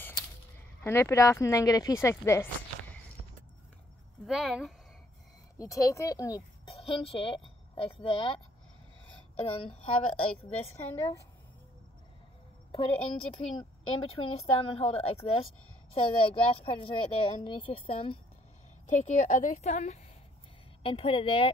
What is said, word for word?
and rip it off and then get a piece like this. Then you take it and you pinch it like that, and then have it like this kind of. Put it in between, in between your thumb and hold it like this, so the grass part is right there underneath your thumb. Take your other thumb and put it there